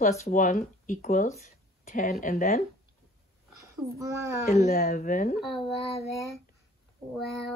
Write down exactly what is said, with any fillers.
plus one equals ten, and then one, eleven, eleven, twelve.